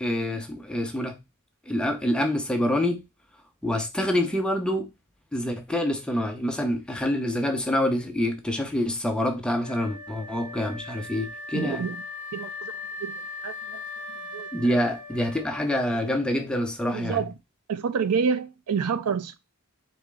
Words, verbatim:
آه، اسمه آه، اسمه ده الأ- الامن السيبراني، واستخدم فيه برضو الذكاء الاصطناعي. مثلا اخلي الذكاء الاصطناعي هو اللي يكتشف لي الثغرات بتاع مثلا المواقع، مش عارف ايه كده دي يعني. دي ملحوظه مهمه جدا. عارف ان انا سمعت ان هو دي الفتره دي هتبقى حاجة جامدة جدا الصراحة بالظبط يعني. الفتره الجايه الهاكرز